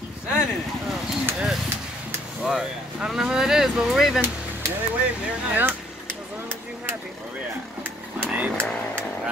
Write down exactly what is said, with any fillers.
Sending it. Oh, shit. What? I don't know who that is, but we're waving. Yeah, they waved. They were nice. Yeah. As long as you're happy. Where are we at? My name?